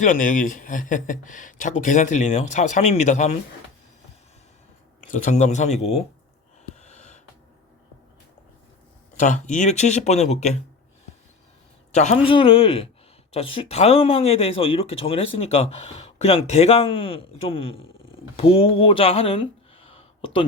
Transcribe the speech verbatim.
틀렸네. 여기 자꾸 계산 틀리네요. 사, 삼입니다. 삼. 그래서 정답은 삼이고. 자, 이백칠십 번을 볼게. 자, 함수를 자 수, 다음 항에 대해서 이렇게 정의를 했으니까 그냥 대강 좀 보고자 하는 어떤